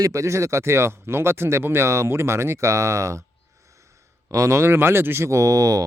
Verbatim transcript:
빨리 빼주셔야 될 것 같아요. 농 같은 데 보면 물이 많으니까 어, 논을 말려주시고